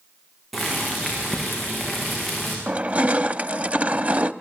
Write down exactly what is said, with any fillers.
(no speech)